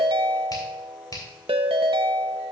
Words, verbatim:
(no speech)